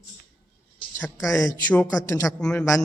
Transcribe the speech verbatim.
작가의 주옥 같은 작품을 만